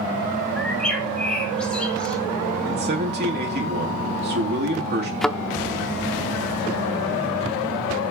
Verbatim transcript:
In seventeen eighty-one, Sir William Herschel